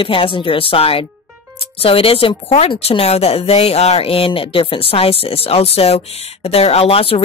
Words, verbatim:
passenger side. So it is important to know that they are in different sizes. Also, there are lots of